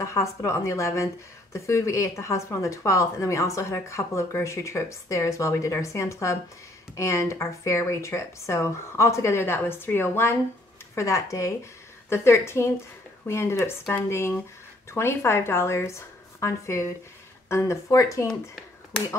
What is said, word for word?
the hospital on the eleventh, the food we ate at the hospital on the twelfth, and then we also had a couple of grocery trips there as well. We did our Sam's Club and our Fairway trip. So altogether that was three oh one for that day. The thirteenth, we ended up spending twenty-five dollars on food. On the fourteenth, we